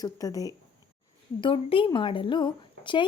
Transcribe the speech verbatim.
ಸುತ್ತದೆ. ದೊಡ್ಡಿ ಮಾಡಲು ಚೈ